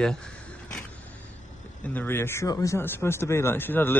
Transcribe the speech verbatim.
Yeah. In the rear shot, was that supposed to be like? She's had a little